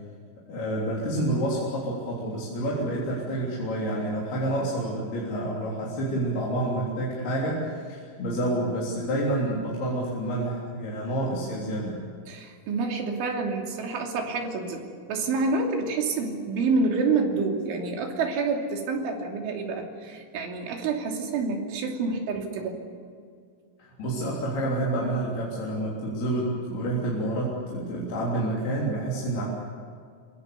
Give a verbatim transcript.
أه بلتزم بالوصفه خطوه بخطوه، بس دلوقتي بقيت ارتجل شويه، يعني لو حاجه ناقصه ببدلها، او لو حسيت ان طعمها محتاج حاجه بزود، بس دايما بتلخبط في الملح، يا ناقص يا زياده. الملح ده فعلًا الصراحة أصعب حاجة تتضبط، بس مع الوقت بتحس بيه من غير ما تدوق، يعني أكتر حاجة بتستمتع تعملها إيه بقى؟ يعني أكلة تحسسها إنك شيف محترف كده. بص، اكتر حاجه بحب اعملها الكبسه، لما بتتظبط وريحه البهارات ت- تعبي المكان، بحس ان